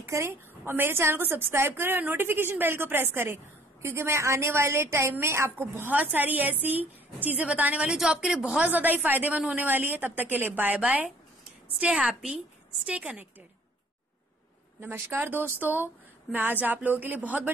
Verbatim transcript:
करें और मेरे चैनल को सब्सक्राइब करें और नोटिफिकेशन बेल को प्रेस करें, क्योंकि मैं आने वाले टाइम में आपको बहुत सारी ऐसी चीजें बताने वाली हूँ जो आपके लिए बहुत ज्यादा ही फायदेमंद होने वाली है। तब तक के लिए bye bye, stay happy, stay connected. नमस्कार दोस्तों, मैं आज आप लोगों के लिए बहुत